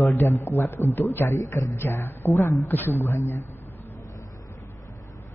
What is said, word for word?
dan kuat untuk cari kerja, kurang kesungguhannya.